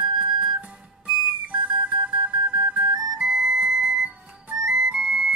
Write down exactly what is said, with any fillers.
(no speech)